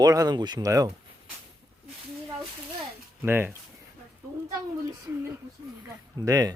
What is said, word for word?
뭘 하는 곳인가요? 비닐하우스는 네. 농작물을 심는 곳입니다. 네.